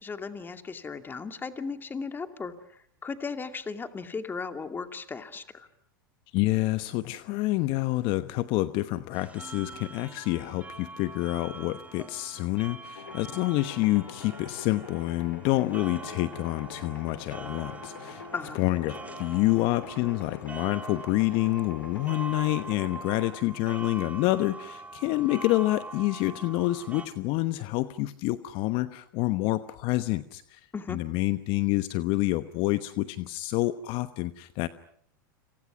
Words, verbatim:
So let me ask, is there a downside to mixing it up, or could that actually help me figure out what works faster? Yeah, so trying out a couple of different practices can actually help you figure out what fits sooner, as long as you keep it simple and don't really take on too much at once. Uh-huh. Exploring a few options like mindful breathing one night and gratitude journaling another can make it a lot easier to notice which ones help you feel calmer or more present. And the hmm main thing is to really avoid switching so often that